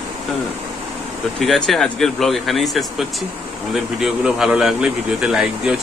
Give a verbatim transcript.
তো ঠিক আছে, আজকের ব্লগ এখানেই শেষ করছি। আমাদের ভিডিওগুলো ভালো লাগলে ভিডিওতে লাইক দিও।